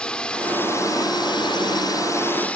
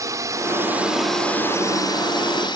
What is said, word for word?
(no speech)